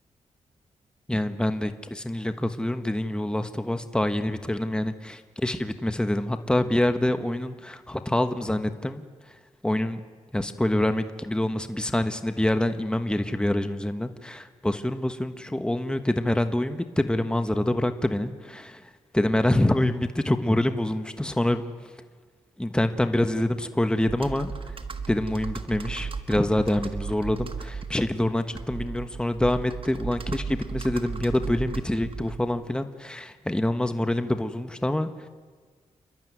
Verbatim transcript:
Yani ben de kesinlikle katılıyorum. Dediğin gibi o Last of Us daha yeni bitirdim. Yani keşke bitmese dedim. Hatta bir yerde oyunun hata aldım zannettim. Oyunun, ya spoiler vermek gibi de olmasın, bir sahnesinde bir yerden inmem gerekiyor bir aracın üzerinden. Basıyorum basıyorum tuşu olmuyor. Dedim herhalde oyun bitti. Böyle manzarada bıraktı beni. Dedim herhalde oyun bitti. Çok moralim bozulmuştu. Sonra internetten biraz izledim. Spoiler yedim ama dedim oyun bitmemiş. Biraz daha devam edeyim. Zorladım. Bir şekilde oradan çıktım, bilmiyorum. Sonra devam etti. Ulan keşke bitmese dedim. Ya da böyle mi bitecekti bu falan filan. Ya inanılmaz moralim de bozulmuştu ama